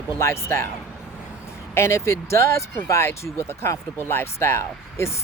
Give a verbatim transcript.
lifestyle. And if it does provide you with a comfortable lifestyle, it's